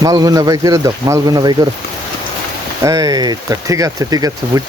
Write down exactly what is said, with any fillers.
মালগুনা ভাই করে দাও, মালগুনা ভাই করো। এই তো ঠিক আছে ঠিক আছে, বুঝ